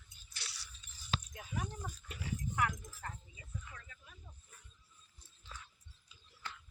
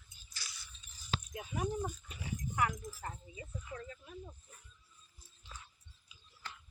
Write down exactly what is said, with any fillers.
कितना में खान बुता है ये सब छोड़ के अपना लोग